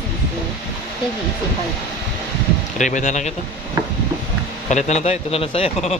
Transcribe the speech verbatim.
Sige, isipan. Ribay na lang kita. Palit na lang tayo. Ito na lang sa'yo.